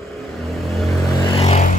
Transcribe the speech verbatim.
(no speech)